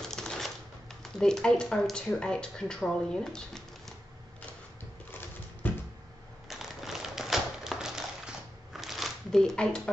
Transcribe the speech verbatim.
the eight oh two eight controller unit. The eight